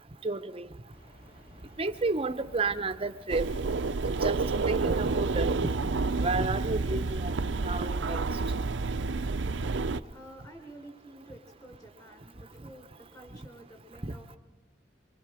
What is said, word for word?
Totally. It makes me want to plan another trip. Just thinking about it. Where are you thinking of traveling next? Uh, I really keen to explore Japan. The food, the culture, the blend of